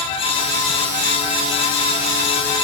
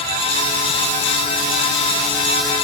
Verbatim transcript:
(no speech)